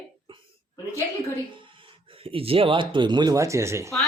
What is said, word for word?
કેટલી ઘડી જે વાંચતો હોય મૂલ વાંચે છે.